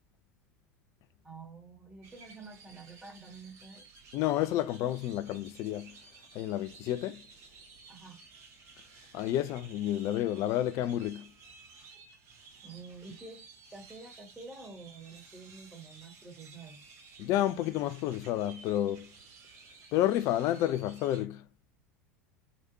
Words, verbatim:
Oh, ¿y de qué es esa marcha? ¿En la preparan también ustedes? No, esa la compramos en la carnicería, ahí en la veintisiete. Ajá. Ahí esa, y la, la verdad le queda muy rica. Mm, ¿Y si es casera, casera o la tienen como más procesada? Ya un poquito más procesada, pero pero rifa, la neta rifa, sabe rica.